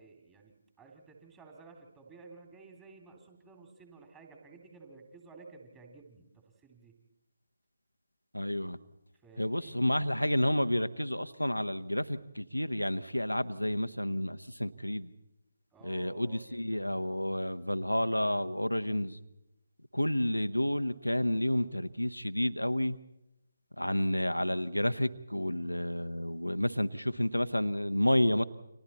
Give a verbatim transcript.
يعني عارف انت تمشي على زرع في الطبيعي بيروح جاي زي مقسوم كده نصين ولا حاجه. الحاجات دي كانوا بيركزوا عليها، كانت بتعجبني التفاصيل دي. ايوه. يا بص، فاهمني. هم احلى حاجه ان هم بيركزوا اصلا على الجرافيك كتير، يعني في العاب زي مثلا اساسن كريد، اه اه اوديسي جميله. او فالهالا او اوريجينز. كل دول كان ليهم تركيز شديد قوي عن على الجرافيك وال ومثلا تشوف انت مثلا الميه مثلا